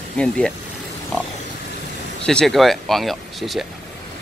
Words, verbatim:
面店。好，谢谢各位网友，谢谢。